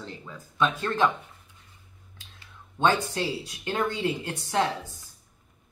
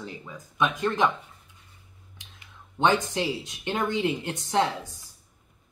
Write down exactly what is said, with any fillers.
resonate with. But here we go. White Sage. In a reading, it says,